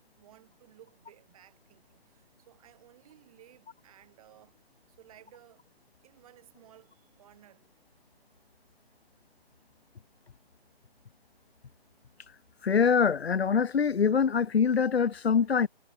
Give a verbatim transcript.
want to look ba- back thinking so I only lived and uh, so lived uh, in one small corner. Fair, and honestly, even I feel that at some time.